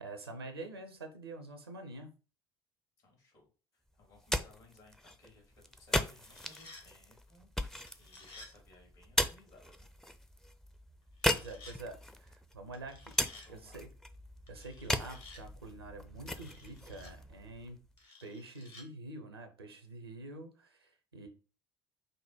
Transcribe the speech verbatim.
Essa média aí mesmo, sete dias, uma semaninha. Então, show. Então vamos começar a organizar então, que já fica tudo certo tempo e deixar essa viagem bem organizada. Pois é, pois é. Vamos olhar aqui. Eu sei, eu sei que lá tem uma culinária muito rica em peixes de rio, né? Peixes de rio e